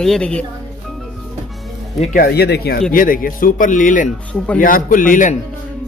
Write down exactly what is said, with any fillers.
ये देखिए, ये क्या, ये देखिए आप, ये देखिए सुपर लीलन, सुपर ये आपको लीलन